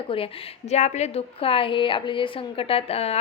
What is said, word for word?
करूया. जे आपले दुःख आहे, आपले जे संकटात